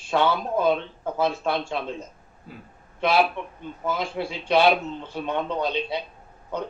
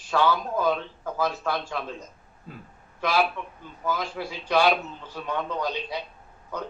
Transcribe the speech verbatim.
शाम और अफगानिस्तान शामिल है। चार पांच में से चार मुसलमान ममालिक हैं और